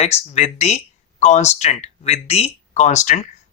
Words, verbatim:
x with the constant with the constant